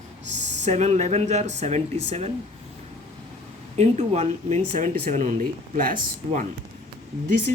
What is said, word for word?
Seven eleven jar seventy seven into one means seventy seven only plus one. This is